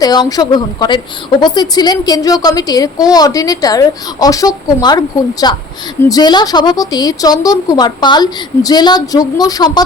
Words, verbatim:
নেতৃত্বে অংশগ্রহণ করেন। উপস্থিত ছিলেন কেন্দ্রীয় কমিটির কোঅর্ডিনেটর অশোক কুমার ভুঞ্চা, জেলা সভাপতি চন্দন কুমার পাল, জেলা যুগ্ম সম্পাদক